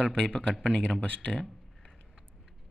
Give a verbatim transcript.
பைப்பை கட் பண்ணிக்கிறேன் ஃபஸ்ட்டு.